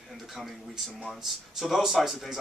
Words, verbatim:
in the coming weeks and months. So those types of things